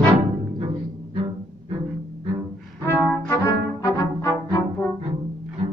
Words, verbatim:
(no speech)